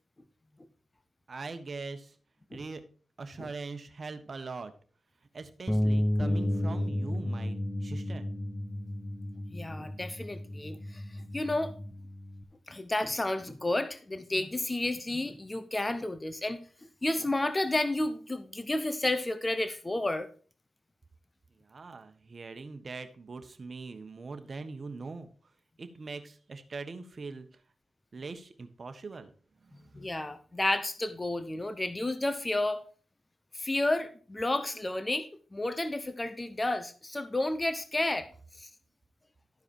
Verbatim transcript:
I guess reassurance help a lot, especially coming from you, my sister. Yeah, definitely. You know, that sounds good. Then take this seriously. You can do this, and you're smarter than you you, you give yourself your credit for. Yeah, hearing that boosts me more than you know. It makes studying feel less impossible. Yeah, that's the goal. You know, reduce the fear. Fear blocks learning more than difficulty does. So don't get scared.